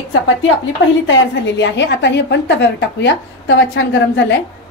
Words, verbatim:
एक चपाती आपली पहिली तयार झालेली आहे। आता ही आपण तव्यावर टाकूया। तवा छान गरम झालाय।